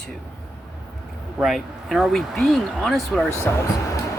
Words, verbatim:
to, right? And are we being honest with ourselves